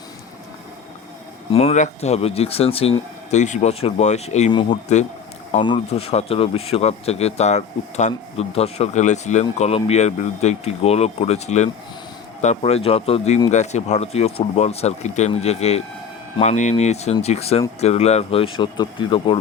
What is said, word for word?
মনে রাখতে হবে জিকসন সিং তেইশ বছর বয়স এই মুহূর্তে অনূর্ধ্ব সতেরো বিশ্বকাপ থেকে তার উত্থান, দুর্ধর্ষ খেলেছিলেন, কলম্বিয়ার বিরুদ্ধে একটি গোলও করেছিলেন। তারপরে যত দিন গেছে ভারতীয় ফুটবল সার্কিটে নিজেকে মানিয়ে নিয়েছেন জিকসন। কেরালার হয়ে সত্তরটির ওপর